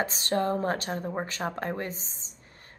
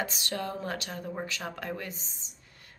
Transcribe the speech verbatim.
so much out of the workshop. I was